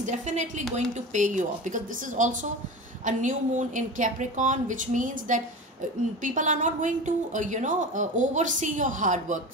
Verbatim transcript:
definitely going to pay you off, because this is also a new moon in Capricorn, which means that uh, people are not going to uh, you know uh, oversee your hard work.